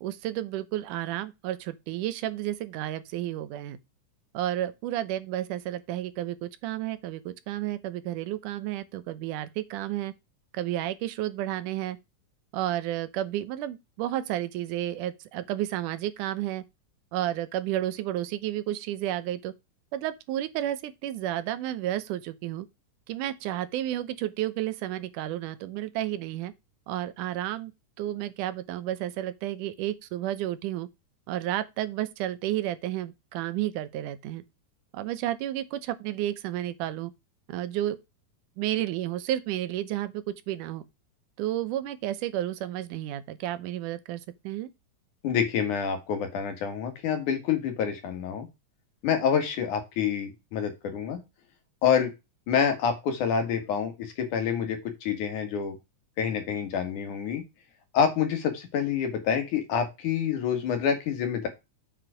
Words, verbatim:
उससे तो बिल्कुल आराम और छुट्टी ये शब्द जैसे गायब से ही हो गए हैं। और पूरा दिन बस ऐसा लगता है कि कभी कुछ काम है, कभी कुछ काम है, कभी घरेलू काम है, तो कभी आर्थिक काम है, कभी आय के स्रोत बढ़ाने हैं और कभी मतलब बहुत सारी चीज़ें एच कभी सामाजिक काम है और कभी अड़ोसी-पड़ोसी की भी कुछ चीज़ें आ गई तो मतलब पूरी तरह से इतनी ज़्यादा मैं व्यस्त हो चुकी हूँ कि मैं चाहती भी हूँ कि छुट्टियों के लिए समय निकालूँ ना, तो मिलता ही नहीं है और आराम तो मैं क्या बताऊँ बस ऐसा लगता है कि एक सुबह जो उठी हूँ और रात तक बस चलते ही रहते हैं, काम ही करते रहते हैं। और मैं चाहती हूँ कि कुछ अपने लिए एक समय निकालूँ अ, जो मेरे लिए हो, सिर्फ़ मेरे लिए, जहाँ पे कुछ भी ना हो। तो वो मैं कैसे करूँ समझ नहीं आता। क्या आप मेरी मदद कर सकते हैं? देखिए, मैं आपको बताना चाहूँगा कि आप बिल्कुल भी परेशान ना हों। मैं अवश्य आपकी मदद करूँगा और मैं आपको सलाह दे पाऊँ इसके पहले मुझे कुछ चीज़ें हैं जो कहीं न कहीं जाननी होंगी। आप मुझे सबसे पहले ये बताएँ कि आपकी रोज़मर्रा की ज़िम्मेदारी